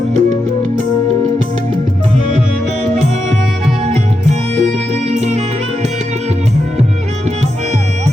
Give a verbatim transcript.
(no speech)